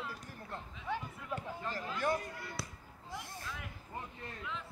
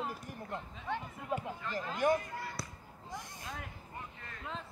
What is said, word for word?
Les clés, mon gars. Sur la place. Bien.